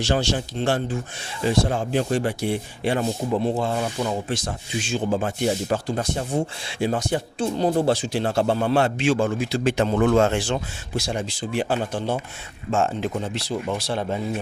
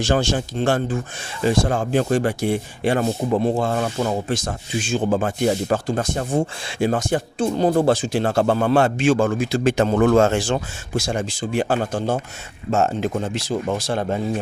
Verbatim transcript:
Jean-Jean Kingandu, ça l'a bien connu, il y a un mokouba mora pour la ça toujours bamaté à de partout. Merci à vous et merci à tout le monde au bas soutenir ka maman bio ba lobito beta mololo a raison pour ça la biso bien en attendant ba ndeko na biso ba osala ba